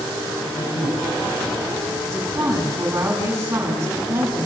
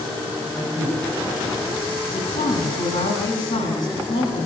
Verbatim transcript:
The summons was already summoned to Molten